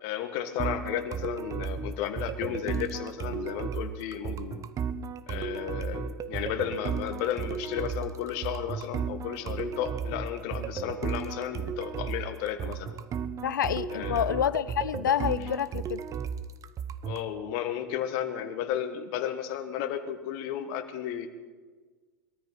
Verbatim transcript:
آه، ممكن استعار عن حاجات مثلا كنت بعملها في يومي زي اللبس مثلا زي ما انت قلتي. ممكن آه، يعني بدل ما بدل ما بشتري مثلا كل شهر مثلا او كل شهرين طقم، لا انا ممكن اقضي السنه كلها مثلا طقمين او ثلاثه مثلا. ده حقيقي، هو اه الوضع الحالي ده هيجبرك لكده. آه، وم- وممكن مثلا يعني بدل بدل مثلا ما انا باكل كل يوم اكل